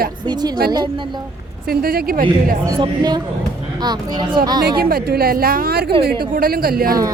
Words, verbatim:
സിന്ധുജയ്ക്ക് പറ്റൂല, സ്വപ്നയ്ക്കും പറ്റൂല, എല്ലാവർക്കും വീട്ടുകൂടലും കല്യാണം.